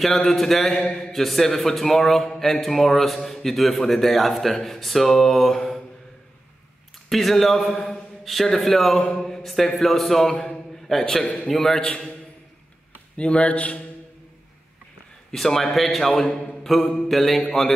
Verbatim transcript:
Cannot do today, just save it for tomorrow, and tomorrow's you do it for the day after. So peace and love, share the flow, stay flowsome. Uh, check new merch, new merch. You saw my page, I will put the link on the